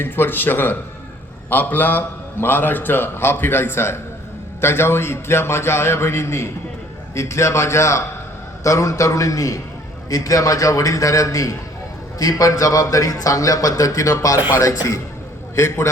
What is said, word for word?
चिंचवड शहर आपला महाराष्ट्र हा फिरायचा आहे। त्याच्यामुळे इथल्या माझ्या आया बहिणींनी, इथल्या माझ्या तरुण तरुणींनी, इथल्या माझ्या वडीलधाऱ्यांनी ती पण जबाबदारी चांगल्या पद्धतीनं पार पाडायची। हे कुणा